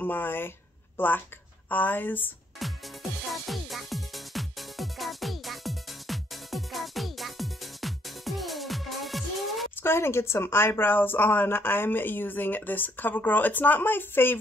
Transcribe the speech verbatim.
my black eyes. Let's go ahead and get some eyebrows on. I'm using this CoverGirl. It's not my favorite